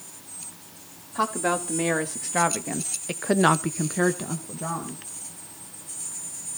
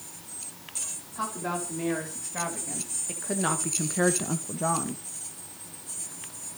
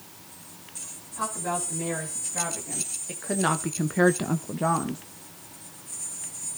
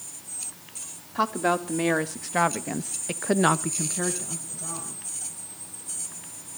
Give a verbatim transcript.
Talk about the mayor's extravagance. It could not be compared to Uncle John's.